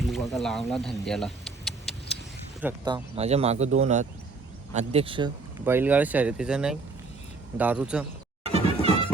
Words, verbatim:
मी बघा लावला धंद्याला. शकता माझ्या मागं दोन आहेत. अध्यक्ष बैलगाडा शर्यतीचं नाही दारूचं.